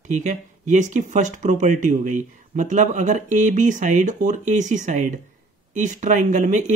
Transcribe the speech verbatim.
ठीक है, ये इसकी फर्स्ट प्रॉपर्टी हो गई। मतलब अगर ए बी साइड और ए सी साइड इस ट्राइंगल में